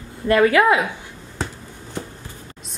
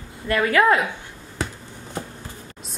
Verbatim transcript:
There we go.